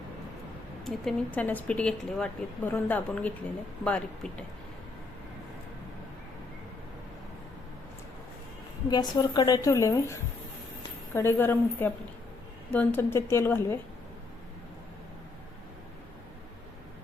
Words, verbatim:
इथे मी चण्याचं पीठ घेतले, वाटीत भरून दाबून घेतलेले बारीक पीठ आहे. गॅसवर कढई ठेवले मी. कढई गरम होते आपली. दोन चमचे तेल घालूया.